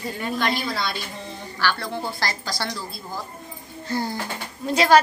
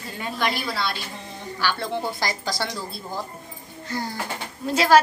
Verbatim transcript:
मैं कढ़ी बना रही हूँ, आप लोगों को शायद पसंद होगी बहुत। हाँ, मुझे